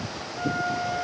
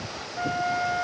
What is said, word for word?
(no speech)